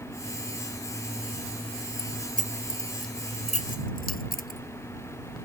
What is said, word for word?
(no speech)